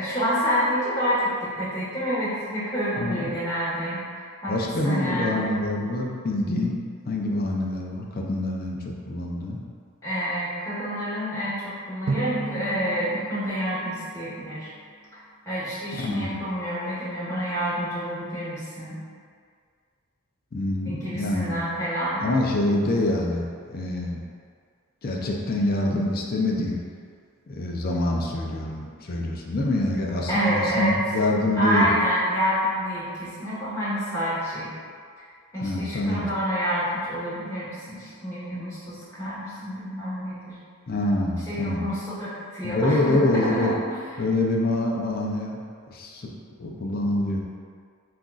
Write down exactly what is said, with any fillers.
Şu an sen deyince daha çok dikkat ettim. Evet, yapıyorum böyle Hmm. genelde. Başka Haklısın hangi yani. bahaneler var? Bildiğin hangi bahaneler var? Kadınların en çok kullandığı. Ee, kadınların en çok kullandığı e, bir konuda yardım isteyebilir. E, işte şunu Ha. yapamıyorum, edemiyorum, bana yardımcı olabilir misin? E, Hmm. Yani gibisinden falan. ama şeyde yani e, gerçekten yardım istemediğin e, zamanı söylüyorum. Söylüyorsun değil mi? Yani aslında Evet, aslında evet. yardım değil. Aynen, yardım değil kesinlikle. O hani sadece. İşte Yani şu sana konuda bana yardımcı olabilir misin? İşte ne bileyim, musluğu sıkar mısın, bilmem nedir. ha, İşte yok, tamam. musluğu da kıtıyor. Evet, evet, öyle öyle bir ma- bahane sık kullanılıyor.